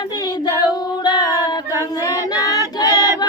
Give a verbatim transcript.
दौड़ा कंगना के